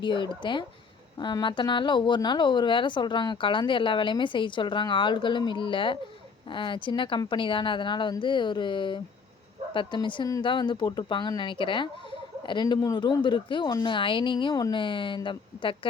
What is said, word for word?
Video எடுத்தேன். மற்ற நாளில் ஒவ்வொரு நாள் ஒவ்வொரு வேலை சொல்கிறாங்க, கலந்து எல்லா வேலையுமே செய்ய சொல்கிறாங்க. ஆள்களும் இல்லை, சின்ன கம்பெனி தானே, அதனால் வந்து ஒரு பத்து மிஷின் தான் வந்து போட்டிருப்பாங்கன்னு நினைக்கிறேன். ரெண்டு மூணு ரூம் இருக்குது, ஒன்று அயனிங்கு, ஒன்று இந்த தக்க